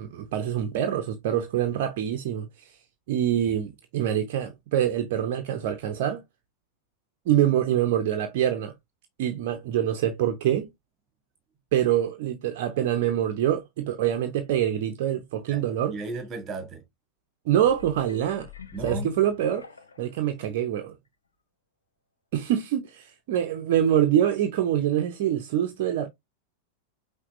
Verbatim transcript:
pareces un perro, esos perros corren rapidísimo. Y, y marica, pues, el perro me alcanzó a alcanzar y me, mor- y me mordió la pierna. Y ma- yo no sé por qué, pero liter- apenas me mordió y pues, obviamente pegué el grito del fucking dolor. Y ahí despertaste. No, ojalá. ¿Sabes qué ¿No? fue lo peor? Marica, me cagué, weón. Me, me mordió y como yo no sé si el susto de la